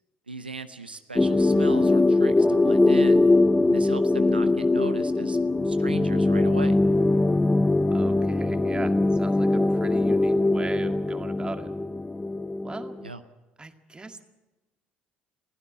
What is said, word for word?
These ants use special smells or tricks to blend in. This helps them not get noticed as strangers right away. Okay, yeah, sounds like a pretty unique way of going about it. Well, Yeah. I guess